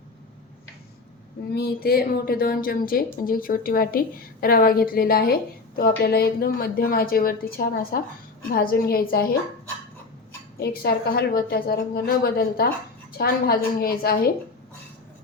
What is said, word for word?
मी इथे मोठे दोन चमचे म्हणजे एक छोटी वाटी रवा घेतलेला आहे. तो आपल्याला एकदम मध्यम आचेवरती छान असा भाजून घ्यायचा आहे. एकसारखा हलवत त्याचा रंग न बदलता छान भाजून घ्यायचा आहे.